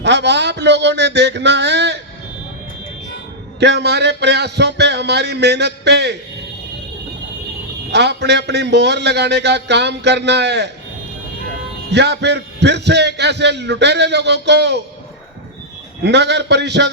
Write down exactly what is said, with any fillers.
अब आप लोगों ने देखना है कि हमारे प्रयासों पे, हमारी मेहनत पे आपने अपनी मोहर लगाने का काम करना है, या फिर फिर से एक ऐसे लुटेरे लोगों को नगर परिषद